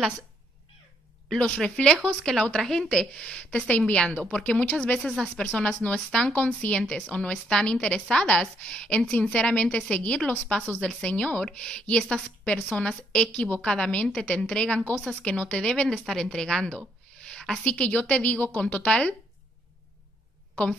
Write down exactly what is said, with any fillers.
las los reflejos que la otra gente te está enviando, porque muchas veces las personas no están conscientes o no están interesadas en sinceramente seguir los pasos del Señor, y estas personas equivocadamente te entregan cosas que no te deben de estar entregando. Así que yo te digo con total confianza,